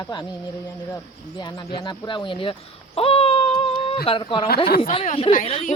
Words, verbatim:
aku हामीनिर यहाँनिर बिहान बिहान पुरा उ यहाँनिर ओ गरेर कराउँदै सबैभन्दा भाइरल